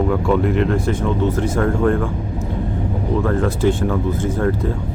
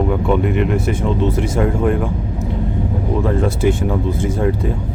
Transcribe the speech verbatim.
ਹੋਊਗਾ। ਕੌਲੀ railway station ਉਹ ਦੂਸਰੀ ਸਾਈਡ ਹੋਏਗਾ, ਉਹਦਾ ਜਿਹੜਾ ਸਟੇਸ਼ਨ ਆ ਦੂਸਰੀ ਸਾਈਡ 'ਤੇ ਆ।